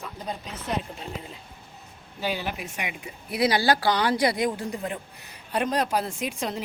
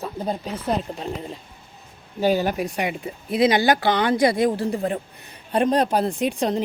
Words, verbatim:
இந்த பாரு பெருசாக இருக்குது பாருங்கள். இதில் இந்த இதெல்லாம் பெருசாக எடுத்து இது நல்லா காஞ்சு அதே உதிர்ந்து வரும். வரும்போது அப்போ அந்த சீட்ஸை வந்து